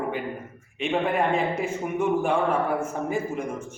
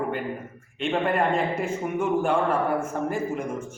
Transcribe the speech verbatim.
করবেন না। এই ব্যাপারে আমি একটা সুন্দর উদাহরণ আপনাদের সামনে তুলে ধরছি।